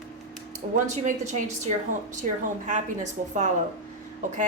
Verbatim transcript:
Once you make the changes to your home, to your home, happiness will follow. Okay?